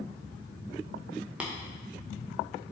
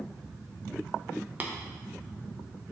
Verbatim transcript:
(no speech)